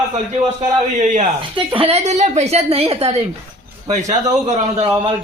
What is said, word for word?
કલચી wash કરાવી યાર તે કરાવી દે, પૈસા જ નહીં હતા રે. પૈસા તો શું કરવાનું તારે? અમારે